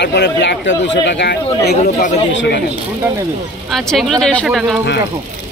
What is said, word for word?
তারপরে ব্ল্যাকটা দুশো টাকা, এগুলো পাবে দেড়শো টাকা। আচ্ছা, এগুলো দেড়শো টাকা।